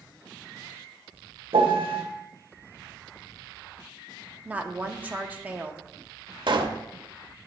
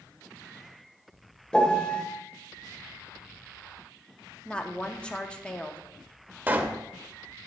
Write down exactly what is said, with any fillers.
Not one charge failed.